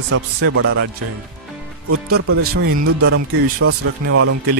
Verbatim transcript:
सबसे बड़ा राज्य है। उत्तर प्रदेश में हिंदू धर्म के विश्वास रखने वालों के लिए